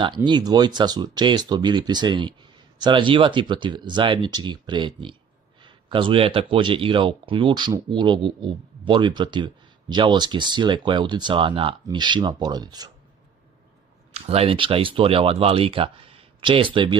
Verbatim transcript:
Njih dvojica su često bili prisiljeni sarađivati protiv zajedničkih prijetnji. Kazuya je također igrao ključnu ulogu u borbi protiv đavolske sile koja je uticala na Mishima porodicu. Zajednička istorija ova dva lika često je bila